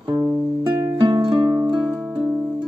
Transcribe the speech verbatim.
(no speech)